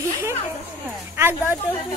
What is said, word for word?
Agora eu tô